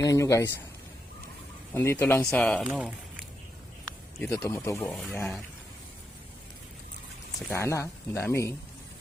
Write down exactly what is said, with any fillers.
Tingnan nyo guys, nandito lang sa ano, dito tumutubo. Yan, sagana, ang dami.